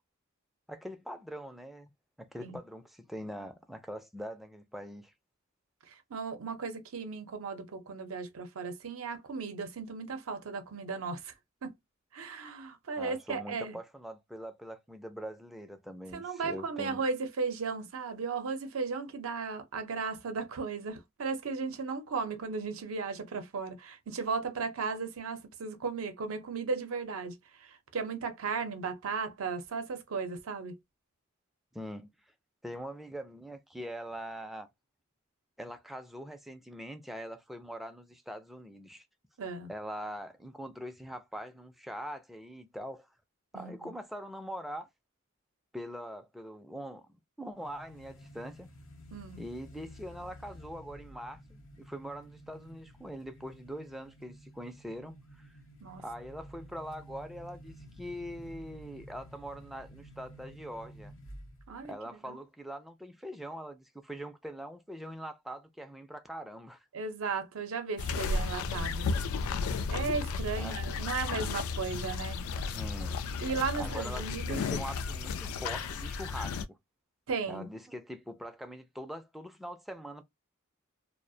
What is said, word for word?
Aquele padrão, né? Aquele Sim. padrão que se tem na, naquela cidade, naquele país. Uma uma coisa que me incomoda um pouco quando eu viajo pra fora assim é a comida. Eu sinto muita falta da comida nossa. Ah, eu Parece que sou muito é, é- apaixonado pela, pela comida brasileira você também. não vai Eu comer tenho. arroz e feijão, sabe? O arroz e feijão que dá a graça da coisa. Parece que a gente não come quando a gente viaja pra fora. A gente volta pra casa assim, nossa, preciso comer, comer comida de verdade. Porque é muita carne, batata, só essas coisas, sabe? Sim. Tem uma amiga minha que ela, ela casou recentemente, aí ela foi morar nos Estados Unidos. Ah, Ela encontrou esse rapaz num chat aí e tal. Aí sim. começaram a namorar pela, pelo on- online, à distância. Hum. E desse ano ela casou, agora em março, e foi morar nos Estados Unidos com ele, depois de dois anos que eles se conheceram. Nossa. Aí ela foi pra lá agora e ela disse que ela tá morando na- no estado da Geórgia. Olha que Ela legal. falou que lá não tem feijão. Ela disse que o feijão que tem lá é um feijão enlatado que é ruim pra caramba. Exato, eu já vi esse feijão enlatado. É estranho, não é a mesma coisa, né? Hum. E lá nos Agora Estados ela disse que tem um Unidos hábito muito forte de churrasco. Ela tem. disse que é tipo praticamente toda, todo final de semana